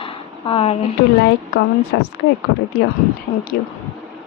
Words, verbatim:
আর একটু like comment subscribe করে দিও। Thank you.